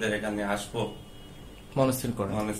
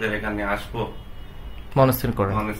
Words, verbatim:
এখানে আসবো মনস্থির করে।